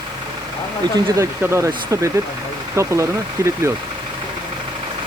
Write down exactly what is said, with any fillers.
İkinci dakikada araç stop edip kapılarını kilitliyor.